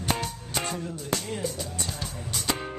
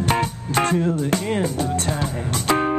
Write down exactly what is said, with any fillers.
till the end of time.